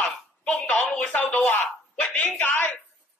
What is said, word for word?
公帑會收到話，喂點解